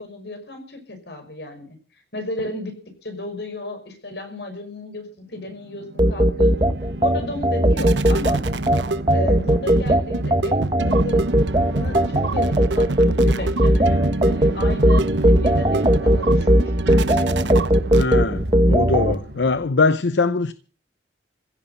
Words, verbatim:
konuluyor. Tam Türk hesabı yani. Mezelerin bittikçe doluyor. İşte lahmacununu yiyorsun, pideni yiyorsun, kalkıyorsun. Orada domuz eti yok ama e, burada geldiğinde He, o da var. Ha, ben şimdi sen bunu